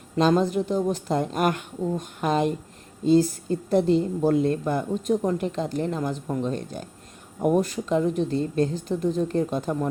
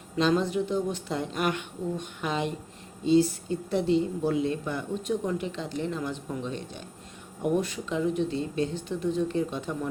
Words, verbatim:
নামাজরত অবস্থায় আহ, উ, হাই, ইস ইত্যাদি বললে বা উচ্চ কণ্ঠে কাঁদলে নামাজ ভঙ্গ হয়ে যায়। অবশ্য কারো যদি বেহেশত দোজখের কথা মনে